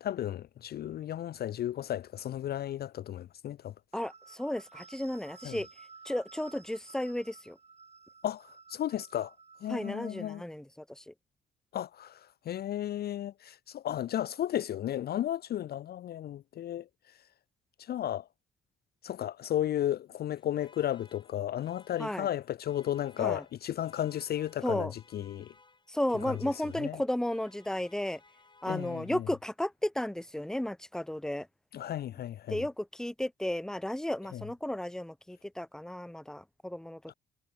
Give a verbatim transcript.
多分、じゅうよんさい、じゅうごさいとか、そのぐらいだったと思いますね、多分。あら、そうですか。はちじゅうななねん。私、はい。ちょ、ちょうどじゅっさい上ですよ。あ、そうですか。へはい、ななじゅうななねんです、私。あ、へえ、そう、あ、じゃあそうですよね。ななじゅうななねんで、じゃあ、そうか、そういう米米クラブとか、あのあたりが、はい。やっぱりちょうどなんか、はい。一番感受性豊かなそう。時期ってそう、ま、いう感じでもう本当に子すよね。供の時代で、えあの、よくえ、かかってたんですよね、街角で。ええ、はいはいはで、い。よく聞いてて、まあ、ラジオ、まあ、そのええ、頃ラジオも聞いてたかな、まだ子供の時。